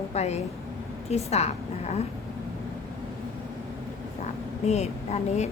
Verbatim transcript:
ลงไปที่สาบนะคะสาบนี่ด้านนี้